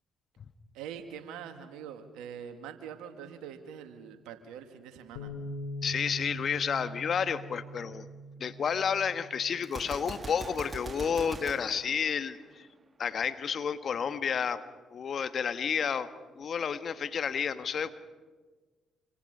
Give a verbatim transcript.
Hey, ¿qué más, amigo? Eh, man, te iba a preguntar si te viste el partido del fin de semana. Sí, sí, Luis, o sea, vi varios, pues, pero ¿de cuál hablas en específico? O sea, hubo un poco porque hubo de Brasil, acá incluso hubo en Colombia, hubo de la Liga, hubo la última fecha de la Liga, no sé,